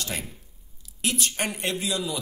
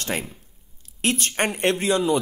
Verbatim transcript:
time. Each and everyone knows